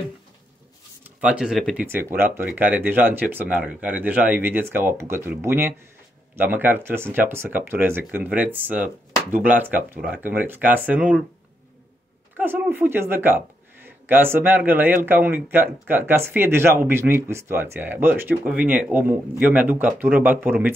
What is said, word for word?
faceți repetiție cu raptorii care deja încep să meargă, care deja îi vedeți că au apucături bune, dar măcar trebuie să înceapă să captureze. Când vreți să dublați captura, când vreți, ca să nu-l ca să nu-l futeți de cap. Ca să meargă la el ca, un, ca, ca, ca să fie deja obișnuit cu situația aia. Bă, știu că vine omul, eu mi-aduc captură, bag porumbeț